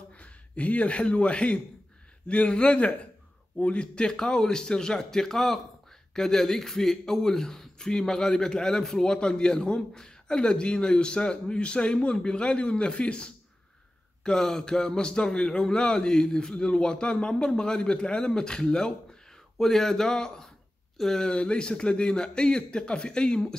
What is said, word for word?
هي الحل الوحيد للردع وللثقة ولاسترجاع الثقة كذلك في أول في مغاربة العالم في الوطن ديالهم الذين يساهمون بالغالي والنفيس كمصدر للعملة للوطن. ما عمر مغاربة العالم ما تخلاو، ولهذا ليست لدينا أي ثقة في أي